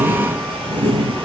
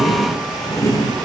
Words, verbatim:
(no speech)